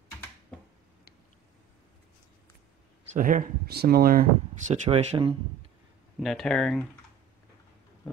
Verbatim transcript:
So here, similar situation, no tearing.